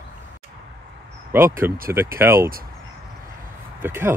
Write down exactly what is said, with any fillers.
Welcome to the Keld. The Keld?